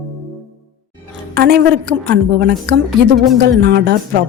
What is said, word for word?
அனைவருக்கும் அன்பு வணக்கம். இது உங்கள் நாடார் ப்ராப்பர்ட்டி.